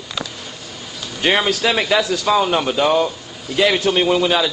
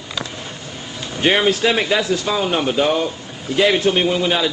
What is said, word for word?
Jeremy Stemick, that's his phone number, dog. He gave it to me when we went out of